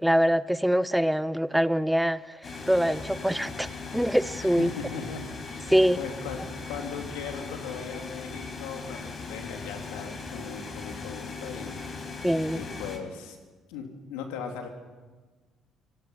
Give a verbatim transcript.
La verdad que sí me gustaría algu algún día probar el chocolate de Suiza. Sí. Pues cuan cuando quiero probar eso, bueno, venga, ya sabes, con un vinito tinto y Sí. y pues, mm, no te vas a ar